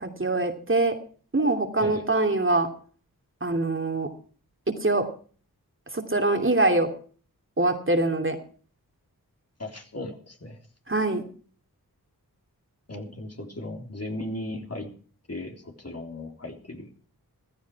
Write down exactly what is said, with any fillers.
書き終えて、もう他の単位は、あのー一応、卒論以外を終わってるので、あ、そうなんですね。はい。本当に卒論、ゼミに入って卒論を書いてる